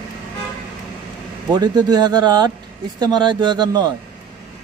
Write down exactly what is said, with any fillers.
বডিতে দুই হাজার আট, ইস্তেমারায় দুই হাজার নয়।